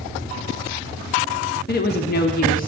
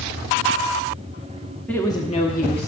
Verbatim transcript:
But it was of no use.